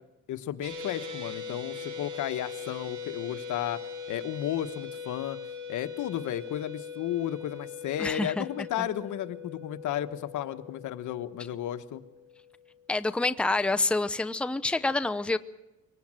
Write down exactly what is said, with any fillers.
Eu sou bem eclético, mano. Então, se colocar aí ação, eu eu vou gostar. É, humor, eu sou muito fã. É tudo, velho. Coisa absurda, coisa mais séria. Documentário, documentário, com documentário. O pessoal fala mal do documentário, mas eu, mas eu gosto. É documentário, ação, assim, eu não sou muito chegada não, viu?